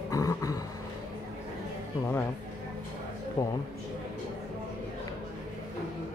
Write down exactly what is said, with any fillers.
Vabbè, buono.